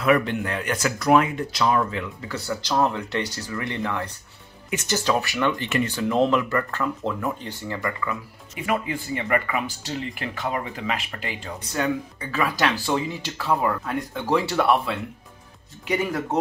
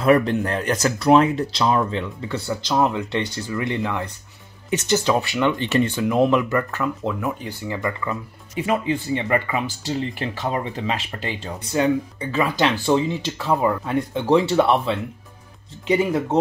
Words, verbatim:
herb in there. It's a dried charvil, because the charvil taste is really nice. It's just optional. You can use a normal breadcrumb or not using a breadcrumb. If not using a breadcrumb, still you can cover with a mashed potato. It's um, a gratin, so you need to cover, and it's going to the oven, getting the